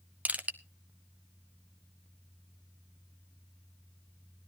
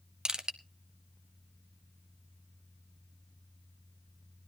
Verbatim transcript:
(no speech)